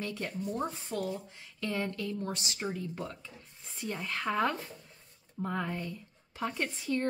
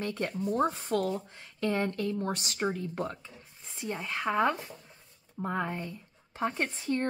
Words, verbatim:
make it more full and a more sturdy book. See, I have my pockets here.